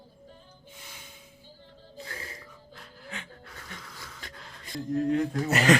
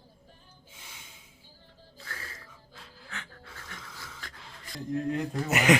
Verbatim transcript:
이해 되는 거야?